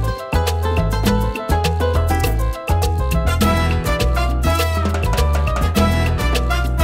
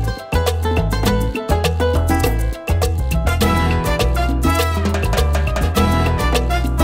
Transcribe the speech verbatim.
(no speech)